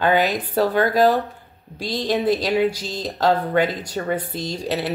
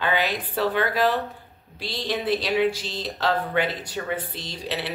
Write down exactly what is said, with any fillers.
All right, so Virgo, be in the energy of ready to receive and in